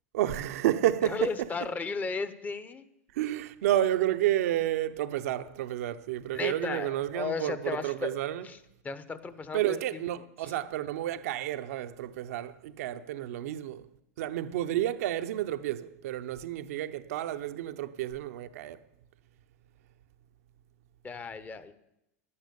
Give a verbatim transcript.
Está horrible este. No, yo creo que tropezar, tropezar, sí. Prefiero Neta. que me conozcan o sea, por, por tropezarme. Estar, te vas a estar tropezando. Pero es que no, o sea, pero no me voy a caer, ¿sabes? Tropezar y caerte no es lo mismo. O sea, me podría caer si me tropiezo, pero no significa que todas las veces que me tropiece me voy a caer. Ya, ya.